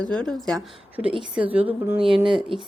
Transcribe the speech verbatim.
yazıyoruz ya. Şurada x yazıyordu. Bunun yerine x